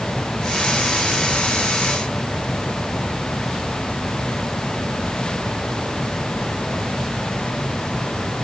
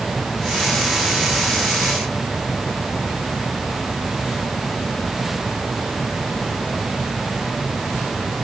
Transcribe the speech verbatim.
(no speech)